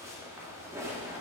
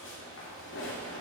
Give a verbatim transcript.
(no speech)